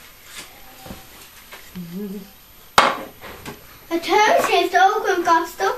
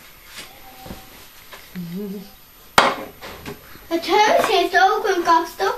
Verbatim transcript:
Het huis heeft ook een kapstok.